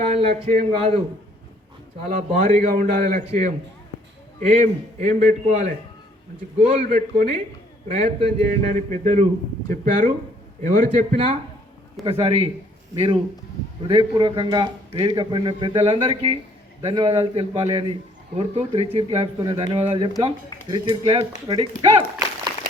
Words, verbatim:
లక్ష్యం కాదు, చాలా భారీగా ఉండాలి లక్ష్యం. ఏం ఏం పెట్టుకోవాలి, మంచి గోల్ పెట్టుకొని ప్రయత్నం చేయండి అని పెద్దలు చెప్పారు. ఎవరు చెప్పినా ఒకసారి మీరు హృదయపూర్వకంగా వేదిక పైన పెద్దలందరికీ ధన్యవాదాలు తెలపాలి అని కోరుతూ త్రీ చీర్ క్లాప్స్తోనే ధన్యవాదాలు చెప్తాం. Three cheer claps ready.